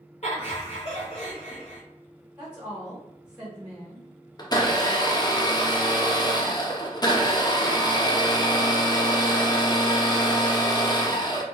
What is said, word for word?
That's all, said the man.